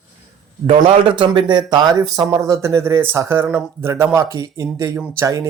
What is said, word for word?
Donald ട്രംപിന്റെ tariff സമ്മർദ്ദത്തിനെതിരെ സഹകരണം ദൃഢമാക്കി ഇന്ത്യയും ചൈനയും